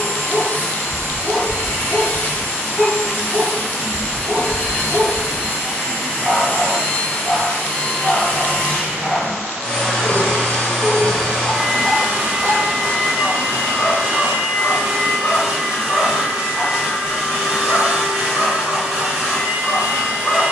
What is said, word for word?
(no speech)